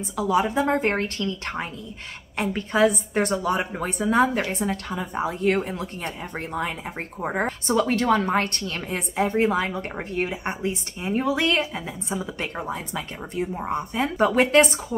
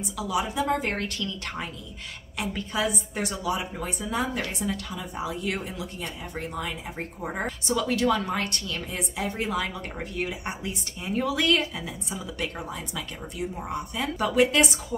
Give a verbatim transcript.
A lot of them are very teeny tiny, and because there's a lot of noise in them, there isn't a ton of value in looking at every line every quarter. So what we do on my team is every line will get reviewed at least annually, and then some of the bigger lines might get reviewed more often. But with this